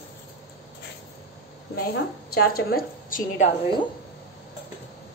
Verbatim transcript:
मैं यहाँ चार चम्मच चीनी डाल रही हूँ।